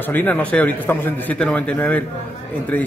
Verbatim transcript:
Gasolina, no sé, ahorita estamos en diecisiete noventa y nueve, entre